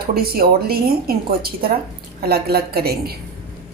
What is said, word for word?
थोड़ी सी और ली हैं, इनको अच्छी तरह अलग अलग करेंगे।